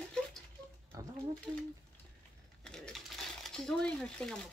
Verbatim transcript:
안 나오면. 지소리 할 때가 막